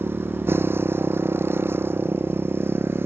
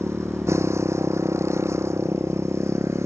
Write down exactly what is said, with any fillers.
(no speech)